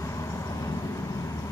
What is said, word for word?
(no speech)